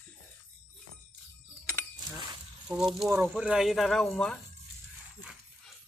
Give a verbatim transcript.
बर'फोर जायो दाना अमा